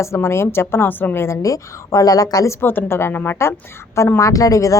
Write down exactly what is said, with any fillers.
అసలు మనం ఏం చెప్పనవసరం లేదండి, వాళ్ళు అలా కలిసిపోతుంటారు అన్నమాట. తను మాట్లాడే విధానం